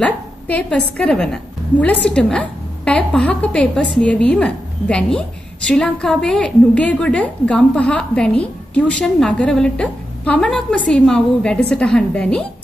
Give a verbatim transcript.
papers කරවන මුලසිටම පැය පහක papers ලියවීම වැනි ශ්‍රී ලංකාවේ නුගේගොඩ ගම්පහ වැනි ටියුෂන් නගරවලට පමණක්ම සීමා වූ වැඩසටහන් වැනි